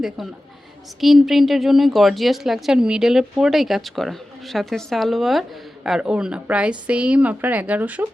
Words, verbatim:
দেখুন স্কিন প্রিন্টের জন্য গর্জিয়াস লাগছে আর মিডলের পুরোটাই কাজ করা, সাথে সালোয়ার আর ওড়না। প্রাইস সেম আপনার এগারোশো